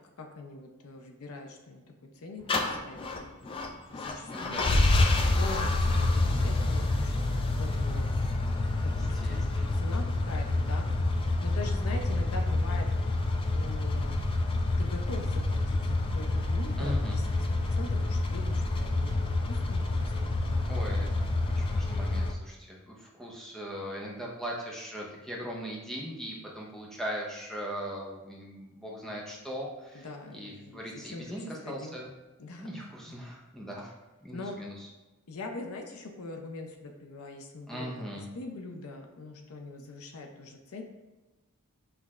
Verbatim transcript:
как они вот выбирают, что они такой ценят. Цена какая-то, да. Но даже, знаете, иногда бывает, ты готов заплатить какой-то минут, потому что видишь, что Ой, это очень важный момент. Слушайте, вкус, э, иногда платишь э, такие огромные деньги, и потом получаешь э, м, бог знает что, да, и, как говорится, и совсем без денег дешево, и остался, и да. невкусно. Да, Но минус-минус. я бы, знаете, еще какой аргумент сюда привела, если мы берем там Угу. мясные блюда, ну, что они вот завышают тоже цены.